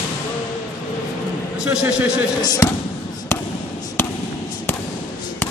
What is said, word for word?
Shush, shush, shush, shush.